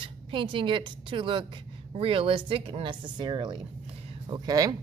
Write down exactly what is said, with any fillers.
painting it to look realistic necessarily. Okay.